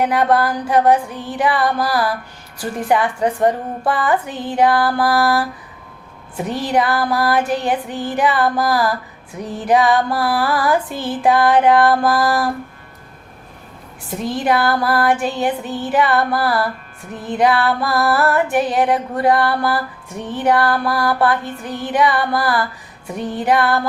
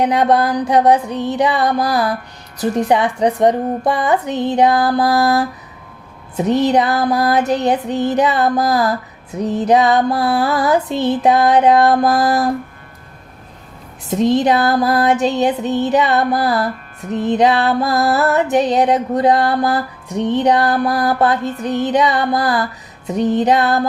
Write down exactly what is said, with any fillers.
बांधव श्रीराम श्रुतिशास्त्रस्वरूपा श्रीराम श्रीराम जय श्रीराम श्रीराम सीताराम श्रीराम जय श्रीराम श्रीराम जय रघुराम श्रीराम पाहि श्रीराम श्रीराम